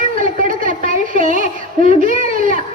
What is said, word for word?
உங்களுக்கு கொடுக்கிற பரிசு முதியோர் இல்லம்.